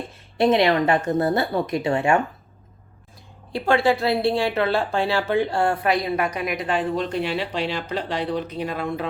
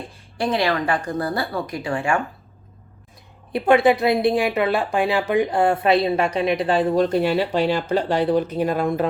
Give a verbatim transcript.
എങ്ങനെയാണ് ഉണ്ടാക്കുന്നതെന്ന് നോക്കിയിട്ട് വരാം. ഇപ്പോഴത്തെ ട്രെൻഡിങ് ആയിട്ടുള്ള പൈനാപ്പിൾ ഫ്രൈ ഉണ്ടാക്കാനായിട്ട് ഇതാ ഇതുപോലൊക്കെ ഞാൻ പൈനാപ്പിൾ ഇതാ ഇതുപോലൊക്കെ ഇങ്ങനെ റൗണ്ട്